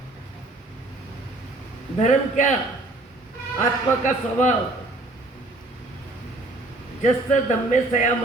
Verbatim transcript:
धर्म क्या? आत्मा का स्वभाव। जस्ट धम्मे सया